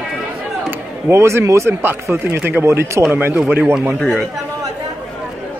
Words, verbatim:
What was the most impactful thing you think about the tournament over the one month period?